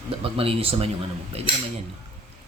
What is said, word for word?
Pag malinis naman yung ano mo, pwede naman yan.